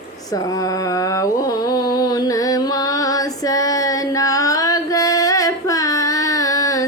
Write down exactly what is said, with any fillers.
सावन मास नाग